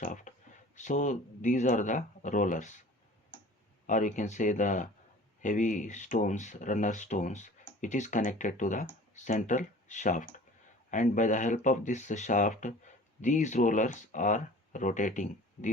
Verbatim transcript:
shaft. So these are the rollers, or you can say the heavy stones, runner stones, which is connected to the central shaft, and by the help of this shaft these rollers are rotating.